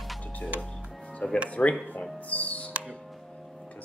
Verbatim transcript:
to two. So I've got three points.